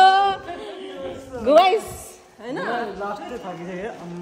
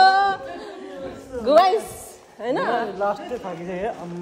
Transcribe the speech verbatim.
गुवाइस हैन लास्ट थाकिसक्यो।